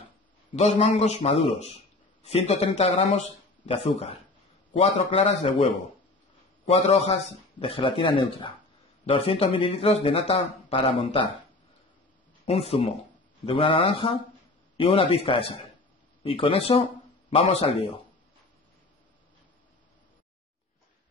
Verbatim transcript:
dos mangos maduros, ciento treinta gramos de azúcar, cuatro claras de huevo, cuatro hojas de gelatina neutra, doscientos mililitros de nata para montar, un zumo de una naranja y una pizca de sal. Y con eso vamos al lío.